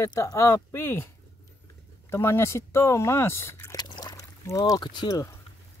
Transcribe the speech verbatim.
Kereta api temannya si Thomas. Wow, kecil.